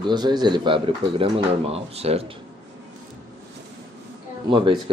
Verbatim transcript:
Duas vezes ele vai abrir o programa normal, certo? Uma vez que